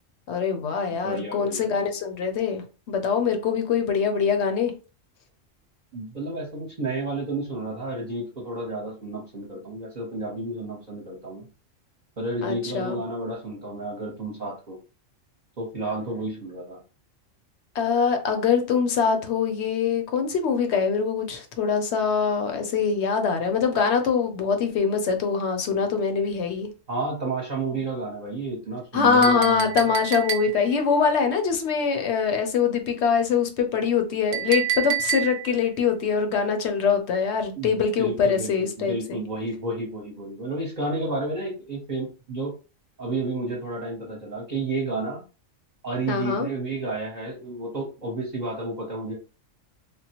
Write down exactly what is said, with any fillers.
अरे वाह यार, बढ़िया कौन से बढ़िया। गाने सुन रहे थे? बताओ मेरे को भी कोई बढ़िया बढ़िया गाने। मतलब ऐसा कुछ नए वाले तो नहीं सुन रहा था। अरिजीत को थोड़ा ज्यादा सुनना पसंद करता हूँ, वैसे तो पंजाबी भी सुनना पसंद करता हूँ। पर अरिजीत अच्छा। वाला गाना बड़ा सुनता हूँ मैं, अगर तुम साथ हो। तो फिलहाल तो वही सुन रहा था। अ, अगर तुम साथ हो, ये कौन सी मूवी का है? मेरे को कुछ थोड़ा सा ऐसे याद आ रहा है, मतलब गाना तो बहुत ही फेमस है, तो हाँ सुना तो मैंने भी है ही। हाँ, तमाशा मूवी का गाना है भाई, ये इतना सुंदर हाँ गाना हाँ, है। तमाशा मूवी का ये वो वाला है ना, जिसमें अ, ऐसे वो दीपिका ऐसे उस पे पड़ी होती है, लेट मतलब सिर रख के लेटी होती है और गाना चल रहा होता है यार टेबल के ऊपर बिल्कुल ऐसे बिल्कुल इस टाइप बिल्कुल, से। वही वही वही वही मतलब इस गाने के बारे में ना एक एक फेम जो अभी अभी मुझे थोड़ा टाइम पता चला कि ये गाना हाँ अरिजीत हाँ। ने भी गाया है। वो तो ऑब्वियस सी बात है, वो पता है मुझे।